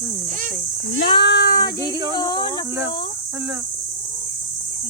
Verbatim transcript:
Hmm, laki. La, J D, oh, laki oh. Hala.